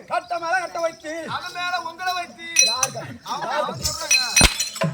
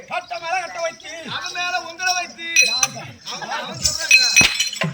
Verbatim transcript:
கட்ட மேல கட்ட வைத்து அவன் மேல உங்களை வைத்து அவன் அவன் சொல்றாங்க